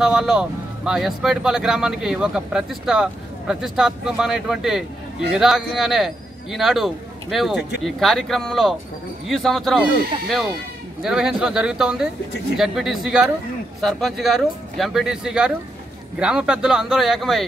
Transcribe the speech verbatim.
వాళ్ళు మా ఎస్పేటిపల్లి గ్రామానికి ఒక ప్రతిష్ట ప్రతిష్టాత్మకమైనటువంటి ఈ విధంగానే ఈనాడు మేము ఈ కార్యక్రమంలో ఈ సంవత్సరం మేము నిర్వహించడం జరుగుతోంది. జడ్పీటీసీ గారు, సర్పంచ్ గారు, ఎంపీటీసీ గారు, గ్రామ పెద్దలు అందరూ ఏకమై